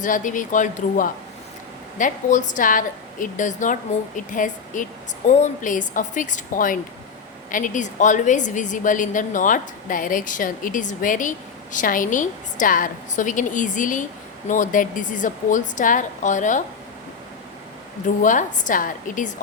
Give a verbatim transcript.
Gujarati we call Dhruva. That pole star, it does not move, it has its own place, a fixed point, and it is always visible in the north direction. It is very shiny star, so we can easily know that this is a pole star or a Dhruva star. It is